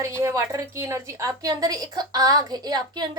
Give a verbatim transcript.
ये है वाटर की एनर्जी, आपके अंदर एक आग है, ये आपके अंदर